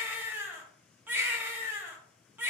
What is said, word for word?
(no speech)